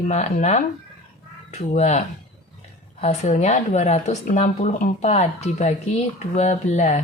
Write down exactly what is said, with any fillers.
lima, enam, dua. Hasilnya dua ratus enam puluh empat dibagi dua belas.